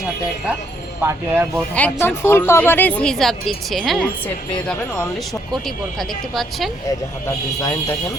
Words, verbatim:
সাথে একটা party wear বোরখা একদম ফুল কভারেজ হিজাব দিচ্ছে। হ্যাঁ ফুল সেট পেয়ে যাবেন অনলি কোটি বোরখা দেখতে পাচ্ছেন। এই যে হাতার ডিজাইন দেখেন